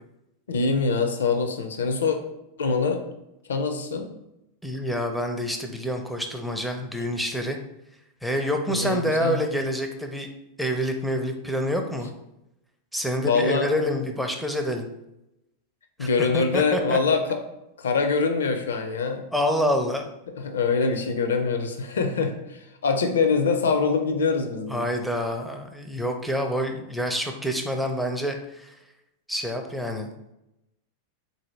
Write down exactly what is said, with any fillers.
İyiyim ya, sağ olasın. Seni sormalı. Sen nasılsın? İyi ya ben de işte biliyorsun koşturmaca, düğün işleri. E, yok mu Hı hı. sende ya öyle gelecekte bir evlilik mevlilik planı yok mu? Seni de bir Valla everelim, bir baş göz edelim. görünürde valla ka- kara görünmüyor şu an ya. Allah Allah. Öyle bir şey göremiyoruz. Açık denizde savrulup gidiyoruz biz de. Hayda. Yok ya, boy yaş çok geçmeden bence şey yap yani.